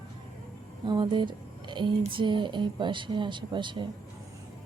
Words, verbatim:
আমাদের এই যে এই পাশে আশেপাশে